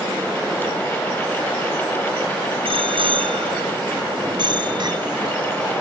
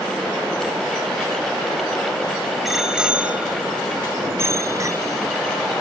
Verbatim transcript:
(no speech)